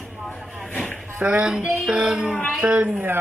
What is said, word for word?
真真真呀！